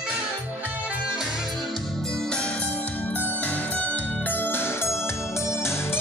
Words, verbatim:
(no speech)